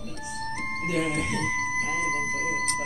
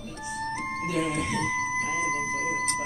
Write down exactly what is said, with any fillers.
Hindi.